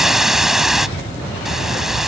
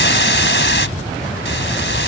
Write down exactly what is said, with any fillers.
(no speech)